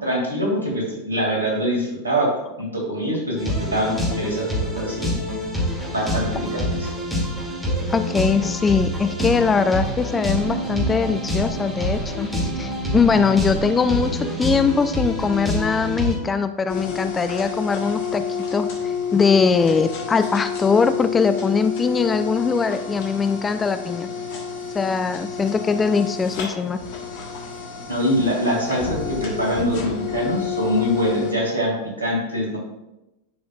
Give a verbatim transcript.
Tranquilo, porque, pues, la verdad lo disfrutaba, junto con ellos, pues, disfrutábamos de esas cosas así bastante picantes. Ok, sí, es que la verdad es que se ven bastante deliciosas, de hecho. Bueno, yo tengo mucho tiempo sin comer nada mexicano, pero me encantaría comer unos taquitos de al pastor porque le ponen piña en algunos lugares y a mí me encanta la piña. O sea, siento que es deliciosísima. ¿No? Y la- las salsas que preparan los mexicanos son muy buenas, ya sean picantes, ¿no?